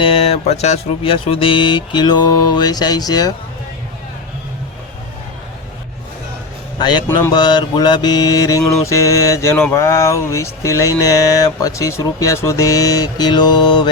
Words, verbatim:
પચાસ રૂપિયા સુધી કિલો વેચાય છે। આ એક નંબર ગુલાબી રીંગણું છે, જેનો ભાવ વીસથી લઈને પચીસ રૂપિયા સુધી કિલો